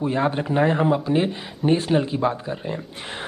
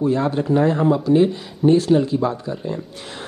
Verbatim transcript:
आपको याद रखना है, हम अपने नेशनल की बात कर रहे हैं।